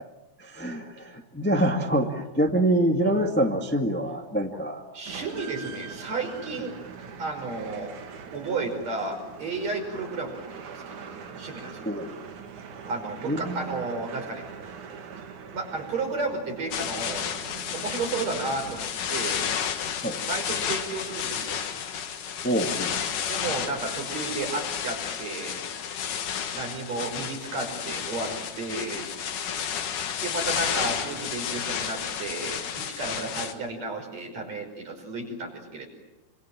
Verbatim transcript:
じゃあ、あの逆に平林さんの趣味は何か？趣味ですね、最近あの覚えた エーアイ プログラムというか趣味ですけど、あの僕あのなんですかね、まあのプログラムってベーカの面白そうだなと思って毎年勉強するんですよ。でもなんか途中で飽きちゃって何も身につかって終わって。でまたなんかずっと勉強したくなって、一からやり直してダメっていうのが続いてたんですけれど、